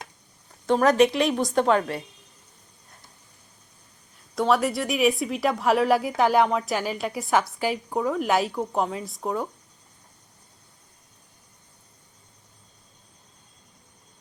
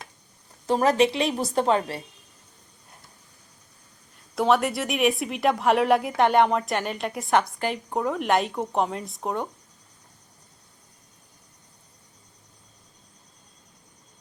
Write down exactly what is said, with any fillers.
তোমরা দেখলেই বুঝতে পারবে। তোমাদের যদি রেসিপিটা ভালো লাগে তাহলে আমার চ্যানেলটাকে সাবস্ক্রাইব করো, লাইক ও কমেন্টস করো।